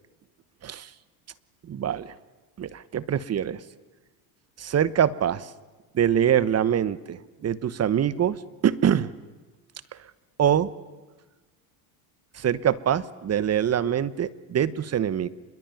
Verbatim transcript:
Vale, mira, ¿qué prefieres? ¿Ser capaz de leer la mente de tus amigos o ser capaz de leer la mente de tus enemigos?